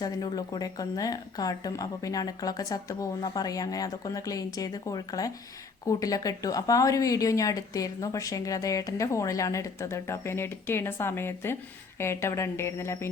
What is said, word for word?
അതിൻ്റെ ഉള്ളിൽ കൂടെയൊക്കെ ഒന്ന് കാട്ടും. അപ്പോൾ പിന്നെ അണുക്കളൊക്കെ ചത്തു പോകുന്ന പറയുക. അങ്ങനെ അതൊക്കെ ഒന്ന് ക്ലീൻ ചെയ്ത് കോഴിക്കളെ കൂട്ടിലൊക്കെ ഇട്ടു. അപ്പോൾ ആ ഒരു വീഡിയോ ഞാൻ എടുത്തിരുന്നു, പക്ഷേ എങ്കിൽ അത് ഏട്ടൻ്റെ ഫോണിലാണ് എടുത്തത് കേട്ടോ. അപ്പോൾ ഞാൻ എഡിറ്റ് ചെയ്യുന്ന സമയത്ത് ഏട്ടൻ അവിടെ ഉണ്ടായിരുന്നില്ല.